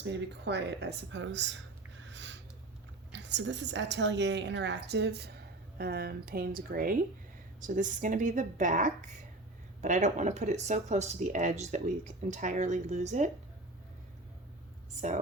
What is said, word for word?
me to be quiet, I suppose. So this is Atelier Interactive um, Payne's Gray. So this is going to be the back, but I don't want to put it so close to the edge that we entirely lose it. So